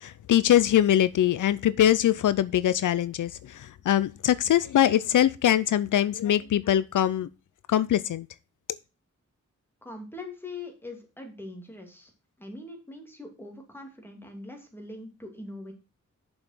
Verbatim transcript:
teaches humility, and prepares you for the bigger challenges. Um, success by itself can sometimes make people com- complacent. Complacency is a dangerous. I mean, it makes you overconfident and less willing to innovate.